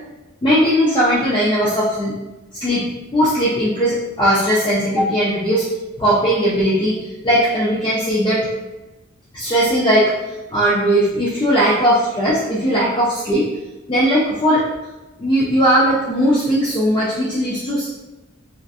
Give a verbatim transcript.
Maintaining seven to nine hours of sl- sleep, poor sleep increase uh, stress sensitivity and reduce coping ability. Like uh, we can see that stress is like uh, if, if you lack of stress, if you lack of sleep, then like for you you have like mood swings so much which leads to